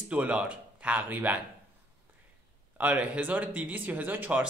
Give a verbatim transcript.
دلار تقریبا. آره هزار و دویست یا هزار و چهارصد